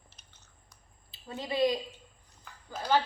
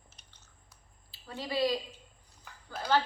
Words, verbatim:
วันนี้ไป